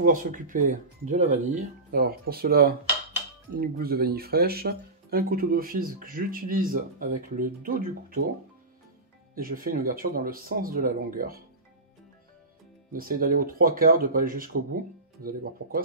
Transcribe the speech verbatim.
pouvoir s'occuper de la vanille. Alors pour cela, une gousse de vanille fraîche, un couteau d'office que j'utilise avec le dos du couteau, et je fais une ouverture dans le sens de la longueur. On essaye d'aller aux trois quarts, de ne pas aller jusqu'au bout, vous allez voir pourquoi,